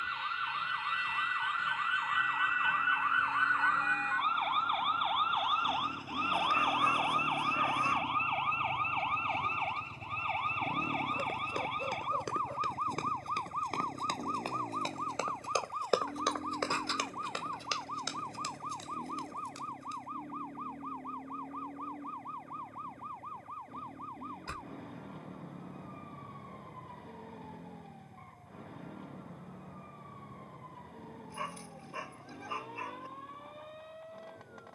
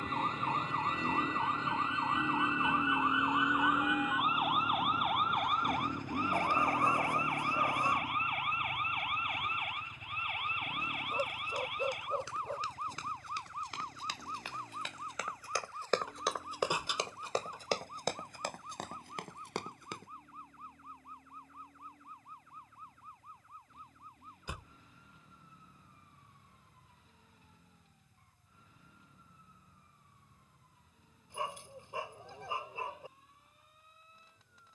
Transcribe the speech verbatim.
(no speech)